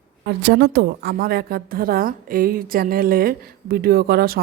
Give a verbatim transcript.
আর জানো তো, আমার একার ধারা এই চ্যানেলে ভিডিও করা